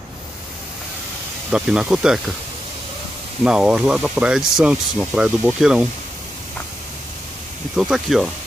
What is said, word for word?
da Pinacoteca, na orla da Praia de Santos, na Praia do Boqueirão. Então tá aqui, ó,